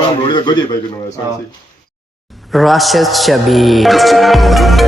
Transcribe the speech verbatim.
Rashid Shabir.